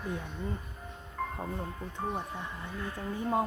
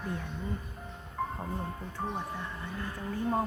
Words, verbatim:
เหรียญของหลวงปู่ทวดนะคะนี่ตรงนี้มอง